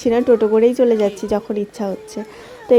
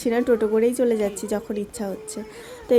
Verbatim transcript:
না, টোটো করেই চলে যাচ্ছি যখন ইচ্ছা হচ্ছে। তো